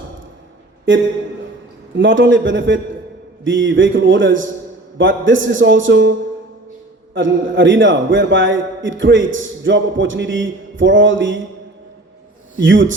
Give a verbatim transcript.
it not only benefits the vehicle owners, but this is also an arena whereby it creates job opportunity for all the youths